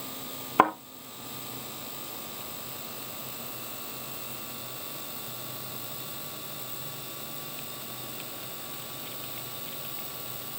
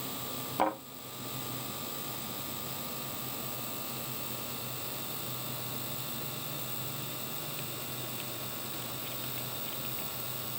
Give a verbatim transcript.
(no speech)